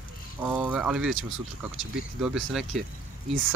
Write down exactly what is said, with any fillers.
Ove, ali vidjet ćemo sutra kako će biti. Dobio se neke insight